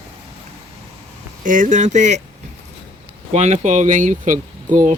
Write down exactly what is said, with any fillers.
Isn't it wonderful when you could go